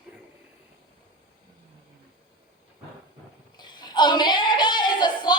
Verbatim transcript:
America is a